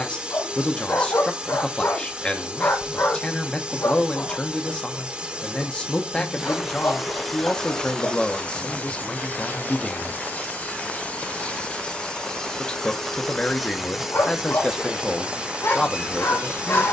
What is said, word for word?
Little John struck like a flash, and whack! The Tanner met the blow and turned it aside, and then smote back at Little John, who also turned the blow, and so this mighty battle began. First Cook took a berry greenwood, as has just been told. Robin Hood and a few